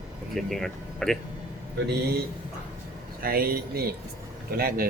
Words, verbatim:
โอเคจริงอ่ะเอาดิตัวนี้ใช้นี่ตัวแรกเลย